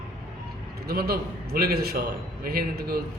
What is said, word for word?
তোমার তো ভুলে গেছে সবাই, মেশিন কিন্তু